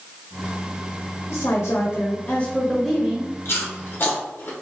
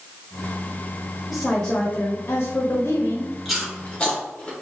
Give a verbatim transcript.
Besides, Arthur, as for believing,